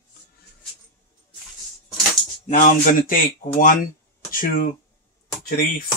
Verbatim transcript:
Now I'm going to take one, two, three,